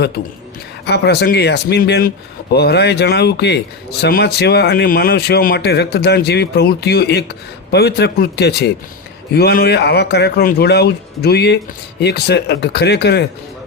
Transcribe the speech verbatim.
હતું। આ પ્રસંગે યાસ્મીનબેન વોહરાએ જણાવ્યું કે સમાજ સેવા અને માનવ સેવા માટે રક્તદાન જેવી પ્રવૃત્તિઓ એક પવિત્ર કૃત્ય છે। યુવાનોએ આવા કાર્યક્રમ જોડાવવું જોઈએ। એક ખરેખર